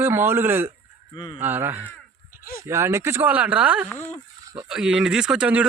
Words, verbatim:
మామూలుగా లేదు. నెక్కించుకోవాలంటరా. ఇన్ని తీసుకొచ్చాను చూడు.